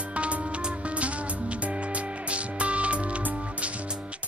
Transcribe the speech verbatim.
(no speech)